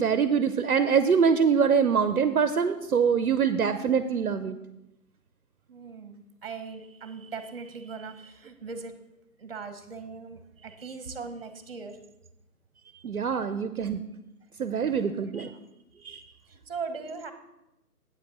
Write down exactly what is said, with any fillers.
Very beautiful. And as you mentioned, you are a mountain person, so you will definitely love it. Hmm. I am definitely gonna visit Darjeeling at least on next year. Yeah, you can. It's a very beautiful place. So, do you have